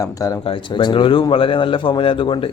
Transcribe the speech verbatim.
താരം കാഴ്ച ബംഗളൂരു വളരെ നല്ല ഫോമിലായതുകൊണ്ട്